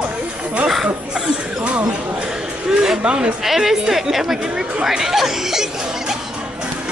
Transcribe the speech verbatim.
Oh. That bonus. Am I, am I getting recorded?